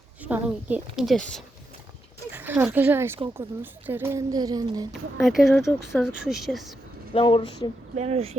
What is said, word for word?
Şu an gideceğiz. Arkadaşlar eski okudunuz. Derin derin derin. Arkadaşlar çok ısladık, su içeceğiz. Ben oruçluyum. Ben oruçluyum.